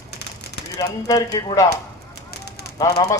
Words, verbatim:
మీరందరికీ కూడా నా నమస్కారం.